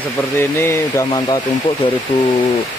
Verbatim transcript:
Seperti ini udah mantau tumpuk dua ribu